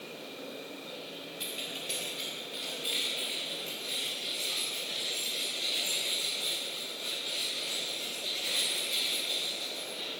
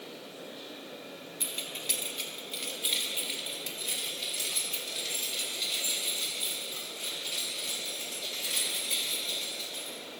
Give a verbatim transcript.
(no speech)